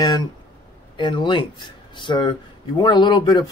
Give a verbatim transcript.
and, and length. So you want a little bit of